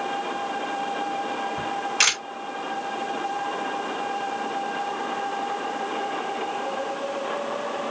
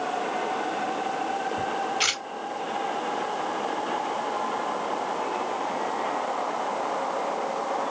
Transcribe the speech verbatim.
(no speech)